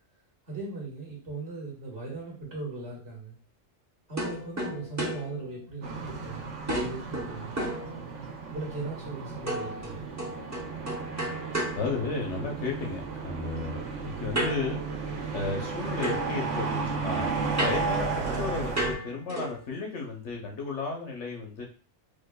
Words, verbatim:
அதே மாரிங்க இப்போ வந்து இந்த வயதான பெற்றோர்கள்லாம் இருக்காங்க. அவங்களுக்கு வந்து இந்த சமூக ஆதரவு எப்படி உங்களுக்கு ஏதாச்சும் ஒரு சந்தேகம் இருக்கா? அதாவது நல்லா கேட்டீங்க. அந்த இது வந்து அ சூழ்நிலை எப்படி இருக்கு அப்படின்னு சொன்னா, வயதான பெற்றோரை வந்து பெரும்பாலான பிள்ளைகள் வந்து கண்டுகொள்ளாத நிலை வந்து